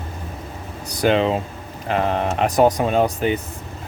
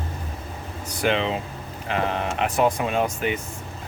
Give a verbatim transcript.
So uh, I saw someone else, they